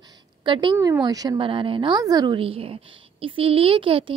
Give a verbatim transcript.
Cutting में motion बना रहना ज़रूरी है। इसीलिए कहते